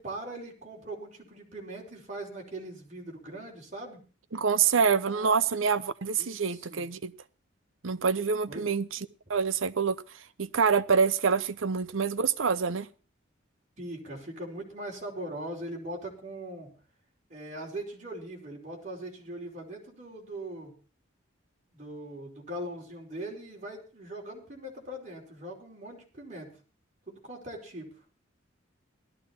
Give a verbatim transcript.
para, ele compra algum tipo de pimenta e faz naqueles vidro grandes, sabe? Conserva. Nossa, minha avó é desse jeito, Isso. acredita? Não pode ver uma Pois pimentinha, ela já sai colocando. E, cara, parece que ela fica muito mais gostosa, né? fica, fica muito mais saborosa. Ele bota com é, azeite de oliva. Ele bota o azeite de oliva dentro do, do, do, do galãozinho dele e vai jogando pimenta para dentro. Joga um monte de pimenta. Tudo quanto é tipo.